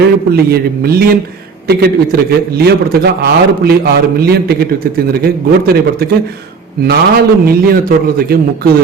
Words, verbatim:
ஏழு புள்ளி ஏழு மில்லியன் டிக்கெட் வித்திருக்கு. லியோ படத்துக்கு ஆறு புள்ளி ஆறு மில்லியன் டிக்கெட் வித்து தீர்ந்திருக்கு. கோட் திரைப்படத்துக்கு நாலு மில்லியனை தொடர்றதுக்கு முக்குது.